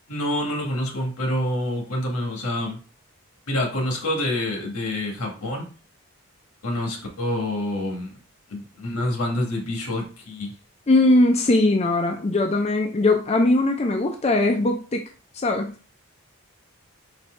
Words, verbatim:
No, no lo conozco, pero cuéntame, o sea, mira, conozco de, de Japón, conozco unas bandas de Visual Kei. Mm, sí, no, ahora, yo también, yo, a mí una que me gusta es Booktick, ¿sabes?